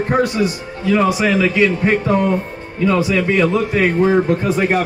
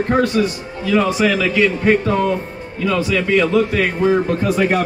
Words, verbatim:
Curses, you know what I'm saying, they're getting picked on, you know what I'm saying, being looked at weird because they got